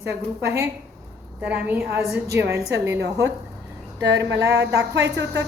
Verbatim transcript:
चा ग्रुप आहे. तर आम्ही आज जेवायला चाललेलो आहोत. तर मला दाखवायचं होतं